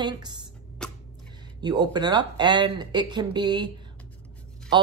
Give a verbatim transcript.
Thanks. You open it up and it can be